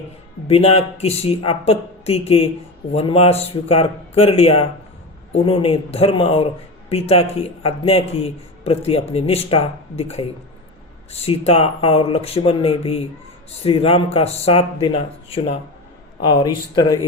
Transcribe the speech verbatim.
बिना किसी आपत्ति के वनवास स्वीकार कर लिया। उन्होंने धर्म और पिता की आज्ञा की प्रति अपनी निष्ठा दिखाई। सीता और लक्ष्मण ने भी श्री राम का साथ देना चुना और इस तरह